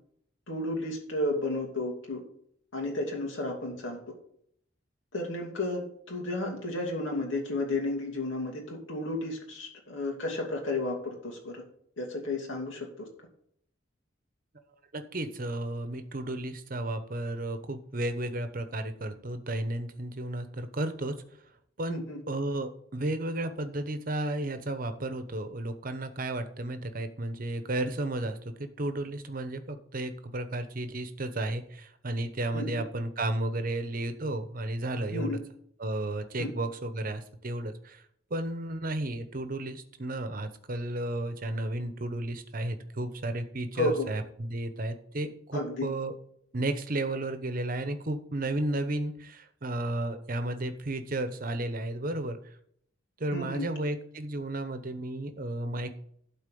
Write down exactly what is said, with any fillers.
To do list अ, बनवतो किंवा आणि त्याच्यानुसार आपण चालतो. तर नेमकं तुझ्या तुझ्या जीवनामध्ये किंवा दैनंदिन जीवनामध्ये तू टू डू लिस्ट अ, कशाप्रकारे वापरतोस बरं? याचं काही सांगू शकतोस का? नक्कीच. अ, मी टू डू लिस्टचा वापर अ, खूप वेगवेगळ्या प्रकारे करतो. दैनंदिन जीवनात तर करतोच, पण हं, हं. अ, वेगवेगळ्या पद्धतीचा याचा वापर होतो. लोकांना काय वाटतं माहिती आहे का, एक म्हणजे गैरसमज असतो, की टू डू लिस्ट म्हणजे फक्त एक प्रकारची लिस्टच आहे आणि हं, त्यामध्ये हं. आपण काम वगैरे लिहितो आणि झालं हं, हं. एवढंच. हं, चेक बॉक्स वगैरे असतात एवढंच. पण नाही, टू डू लिस्ट ना आजकाल अ, ज्या नवीन टू डू लिस्ट आहेत, खूप सारे हो, फीचर्स हो. ॲपमध्ये येत आहेत. ते खूप अगदी. अ, नेक्स्ट लेव्हलवर गेलेलं आहे आणि खूप नवीन-नवीन अ, यामध्ये फीचर्स आलेले आहेत, बरोबर. तर हं, हं. माझ्या वैयक्तिक जीवनामध्ये मी अ,